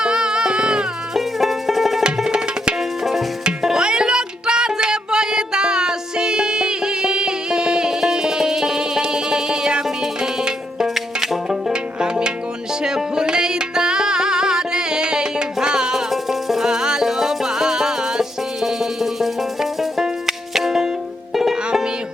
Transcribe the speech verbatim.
ওই লোকটা যে বৈদাসী আমি আমি কোন সে ভুলেই তারে ভালোবাসি।